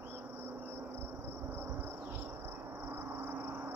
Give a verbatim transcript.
(no speech)